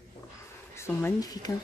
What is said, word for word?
Ils sont magnifiques, hein.